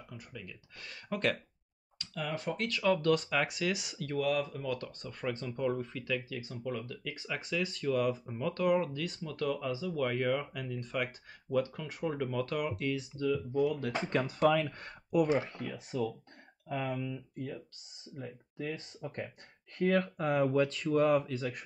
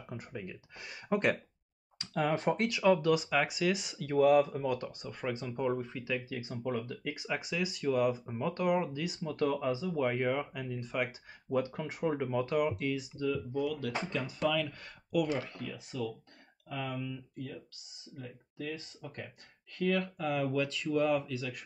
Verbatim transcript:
controlling it. Okay. Uh, for each of those axes, you have a motor. So for example, if we take the example of the x-axis, you have a motor. This motor has a wire, and in fact, what controls the motor is the board that you can find over here. So, um, yep, like this. Okay. Here, uh, what you have is actually